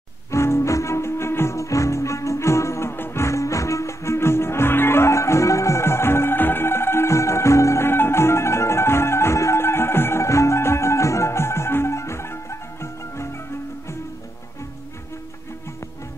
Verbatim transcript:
(no speech)